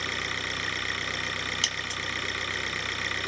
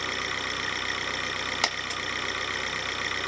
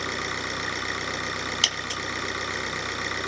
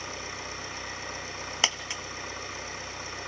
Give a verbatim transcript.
(no speech)